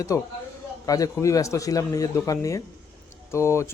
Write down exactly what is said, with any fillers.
তো কাজে খুবই ব্যস্ত ছিলাম নিজের দোকান নিয়ে। তো